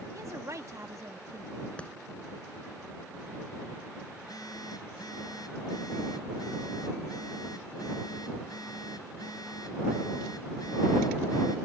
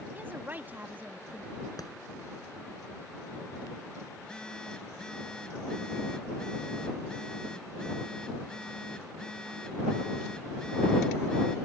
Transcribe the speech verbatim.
He has a right to have his own opinion.